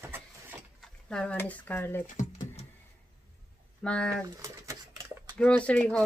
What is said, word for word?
Laruan ni Scarlett. Mag grocery haul